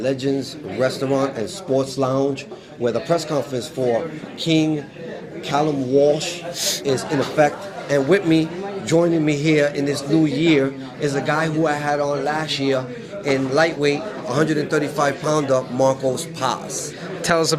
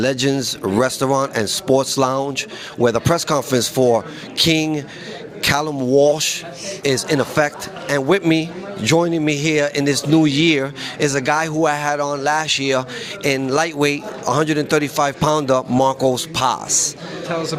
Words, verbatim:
Legends Restaurant and Sports Lounge, where the press conference for King Callum Walsh is in effect. And with me, joining me here in this new year, is a guy who I had on last year in lightweight, one thirty-five pounder, Marcos Paz. Tell us about